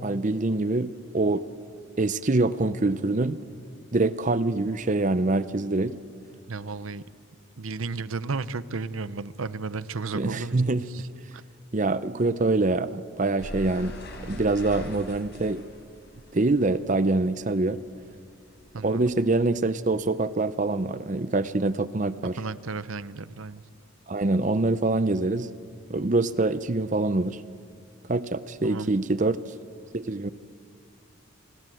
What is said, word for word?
Hani bildiğin gibi o eski Japon kültürünün direkt kalbi gibi bir şey yani merkezi direkt. Ya vallahi bildiğin gibi dedin ama çok da bilmiyorum, ben animeden çok uzak olduğum için. Ya Kyoto öyle ya. Bayağı şey yani. Biraz daha modernite değil de daha geleneksel bir yer. Orada Anladım. işte geleneksel işte o sokaklar falan var. Hani birkaç yine tapınak var. Tapınaklara falan gideriz aynen. Aynen onları falan gezeriz. Burası da iki gün falan olur. Kaç yaptı işte? Tamam. iki iki dört sekiz gün.